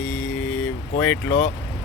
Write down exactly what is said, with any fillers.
ఈ కువైట్లో